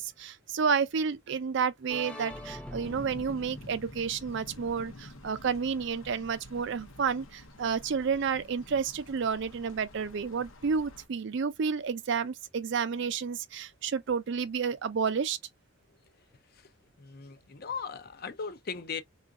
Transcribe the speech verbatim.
So I feel in that way that uh, you know when you make education much more uh, convenient and much more uh, fun, uh, children are interested to learn it in a better way. What do you feel? Do you feel exams examinations should totally be uh, abolished? Mm, you know, I don't think they